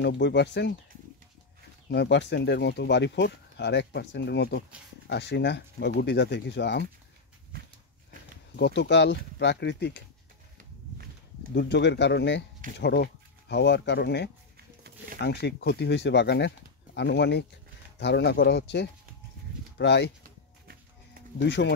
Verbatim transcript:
নব্বই পার্সেন্ট, নয় পার্সেন্টের মতো বাড়িফোর আর এক পার্সেন্টের মতো আশিনা বা গুটি জাতের কিছু আম। গতকাল প্রাকৃতিক দুর্যোগের কারণে, ঝড়ো হাওয়ার কারণে আংশিক ক্ষতি হয়েছে বাগানের। আনুমানিক ধারণা করা হচ্ছে প্রায় দুইশো